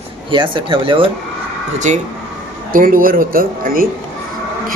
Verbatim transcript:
हे असं ठेवल्यावर ह्याचे तोंड वर होतं आणि